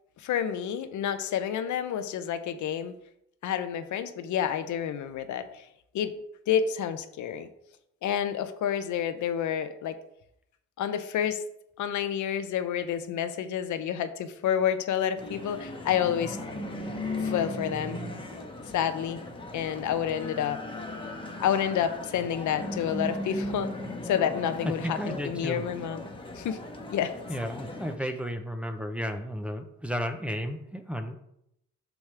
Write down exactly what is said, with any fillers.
For me, not stepping on them was just like a game I had with my friends. But yeah, I do remember that. It did sound scary. And of course, there there were like on the first online years, there were these messages that you had to forward to a lot of people. I always fell for them, sadly, and I would ended up I would end up sending that to a lot of people so that nothing I would think I happen to did me or too. my mom. Yes. Yeah, I vaguely remember. Yeah, on the was that on AIM on